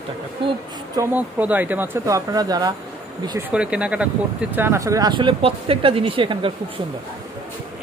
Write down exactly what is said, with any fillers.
টাকা খুব চমকপ্রদ আইটেম আছে। তো আপনারা যারা বিশেষ করে কেনাকাটা করতে চান, আসলে আসলে প্রত্যেকটা জিনিসই এখানকার খুব সুন্দর।